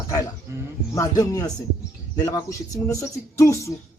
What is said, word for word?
Kaila. Madame ni enceinte. Les la va coucher, ti moun sorti tout sous